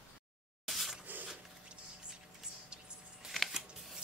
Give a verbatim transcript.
(no speech)